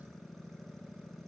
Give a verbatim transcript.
(no speech)